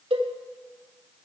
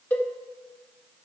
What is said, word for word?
(no speech)